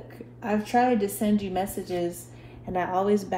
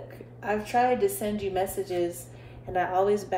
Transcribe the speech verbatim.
I've tried to send you messages and I always